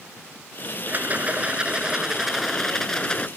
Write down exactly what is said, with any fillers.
(no speech)